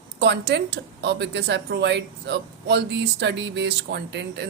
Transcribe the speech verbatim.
content uh, because I provide uh, all these study based content in